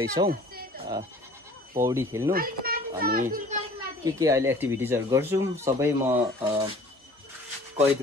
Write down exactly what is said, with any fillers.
छौँ पौडी खेल्नु अनि के के अहिले एक्टिभिटिजहरु गर्छौं सबै म कैद